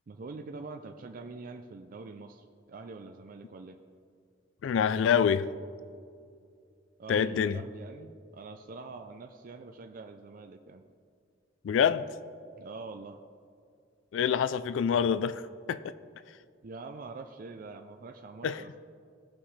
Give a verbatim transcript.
ما تقول لي كده بقى، انت بتشجع مين يعني في الدوري المصري؟ اهلي ولا زمالك ولا ايه؟ اهلاوي. انت ايه اه، من الدنيا؟ الاهلي يعني. انا الصراحه عن نفسي يعني بشجع الزمالك يعني. بجد؟ اه والله. ايه اللي حصل فيكم النهارده ده؟ يا عم ما اعرفش ايه ده يا عم، ما اتفرجش على الماتش اصلا.